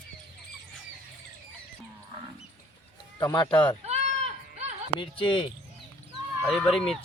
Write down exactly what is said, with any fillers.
टमाटर, मिर्ची, हरी भरी मिर्ची।